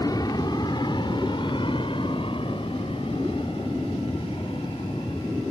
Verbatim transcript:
(no speech)